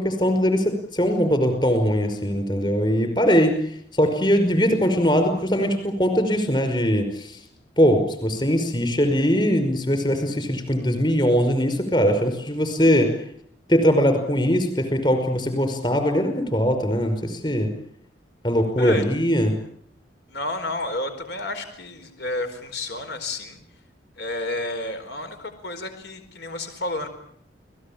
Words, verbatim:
a questão dele ser, ser um computador tão ruim assim, entendeu? E parei. Só que eu devia ter continuado justamente por conta disso, né? De, pô, se você insiste ali, se você tivesse insistido tipo, em dois mil e onze nisso, cara, a chance de você ter trabalhado com isso, ter feito algo que você gostava ali era muito alta, né? Não sei se é loucura É, minha. não, não, eu também acho que é, funciona assim. É, a única coisa é que, que nem você falou, né?